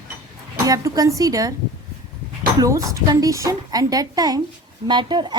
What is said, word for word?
we have to consider closed condition, and that time matter